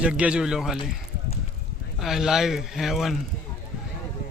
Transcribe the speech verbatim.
જગ્યા જોઈ લો ખાલી. આઈ લાઈવ હેવન.